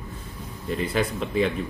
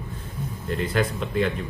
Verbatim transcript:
Jadi saya sempat lihat juga